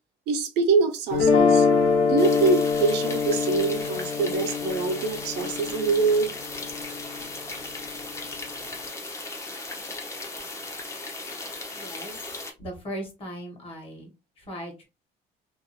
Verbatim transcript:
Speaking of sauces, do you think Asian cuisine has the best variety of sauces in the world? Yes, the first time I tried